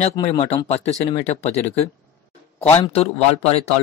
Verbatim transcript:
கன்னியாகுமரி மாவட்டம் பத்து சென்டிமீட்டர் பதிருக்கு, கோயம்புத்தூர் வால்பாறை தாலுகா